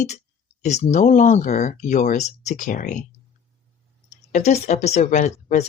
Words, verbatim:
is no longer yours to carry. If this episode resonates